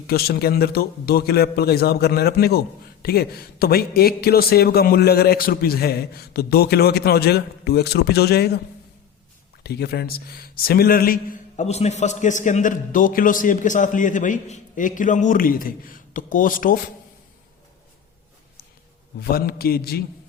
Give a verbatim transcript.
Question के अंदर तो दो किलो एप्पल का हिसाब करना है अपने को, ठीक है। तो भाई एक किलो सेब का मूल्य अगर एक्स रुपीज है तो दो किलो का कितना हो जाएगा, टू एक्स रुपीज हो जाएगा, ठीक है फ्रेंड्स। सिमिलरली अब उसने फर्स्ट केस के अंदर दो किलो सेब के साथ लिए थे भाई एक किलो अंगूर लिए थे, तो कॉस्ट ऑफ वन के जी